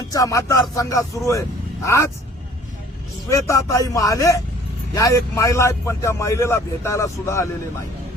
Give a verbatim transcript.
मतदारसंघात सुरू आहे. आज श्वेताताई महाले या एक महिला आहेत, पण त्या महिलेला भेटायला सुद्धा आलेले नाही.